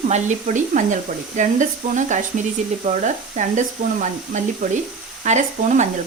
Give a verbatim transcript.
മല്ലിപ്പൊടി, മഞ്ഞൾപ്പൊടി, രണ്ട് സ്പൂണ് കാശ്മീരി ചില്ലി പൗഡർ, രണ്ട് സ്പൂൺ മല്ലിപ്പൊടി, അര സ്പൂൺ മഞ്ഞൾപ്പൊടി.